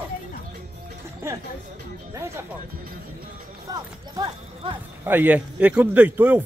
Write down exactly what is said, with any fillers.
Aí é, é quando deitou eu